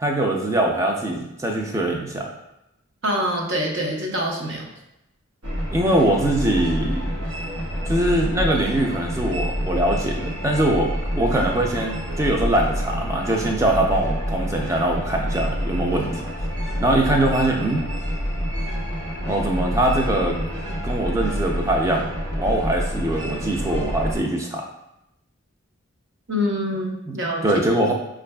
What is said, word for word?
他给我的资料，我还要自己再去确认一下。啊，对对，这倒是没有。因为我自己就是那个领域可能是我我了解的，但是我我可能会先就有时候懒得查嘛，就先叫他帮我统整一下，然后我看一下有没有问题，然后一看就发现，嗯，哦，怎么他这个跟我认知的不太一样，然后我还是以为我记错，我还自己去查。嗯，了解。对，结果